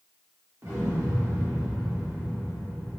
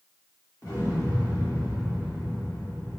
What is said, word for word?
(no speech)